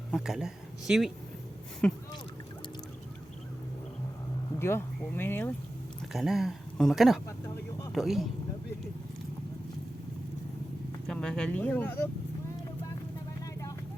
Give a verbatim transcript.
Makanlah. Seaweed. Dia, buat main ni apa? Makanlah. Oh, makan dah. Duk lagi. Kan belas kali tau.